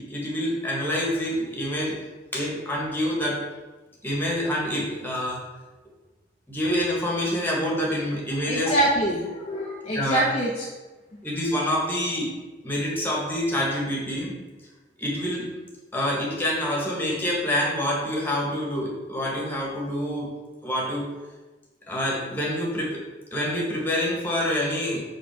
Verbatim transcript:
it will analyze the image and give that image and it uh, give information about that im- images. Exactly. Uh, Exactly. It's it is one of the merits of the ChatGPT. It will uh, it can also make a plan what you have to do, what you have to do, what you uh, when you pre- when we preparing for any